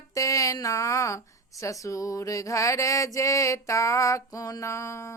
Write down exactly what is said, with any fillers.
तेना ससुर घर जेता कोना।